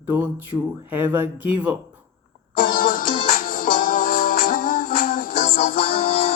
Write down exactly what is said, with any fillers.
Don't you ever give up.